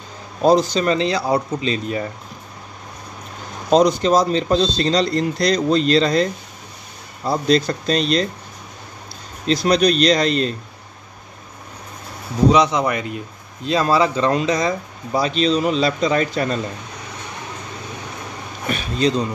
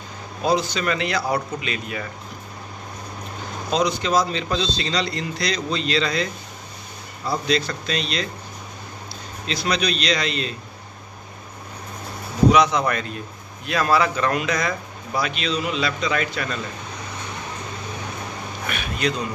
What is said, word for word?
और उससे मैंने ये आउटपुट ले लिया है। और उसके बाद मेरे पास जो सिग्नल इन थे वो ये रहे, आप देख सकते हैं। ये इसमें जो ये है ये भूरा सा वायर ये ये हमारा ग्राउंड है, बाकी ये दोनों लेफ़्ट राइट चैनल है, ये दोनों।